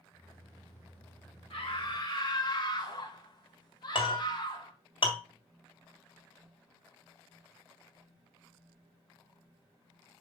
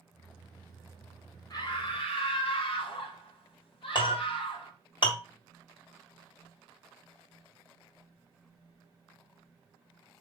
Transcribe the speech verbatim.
(no speech)